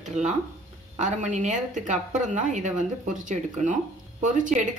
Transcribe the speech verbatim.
விட்டுறலாம். அரை மணி நேரத்துக்கு அப்புறம் தான் இதை வந்து பொரிச்சு எடுக்கணும். பொரிச்சு எடுக்க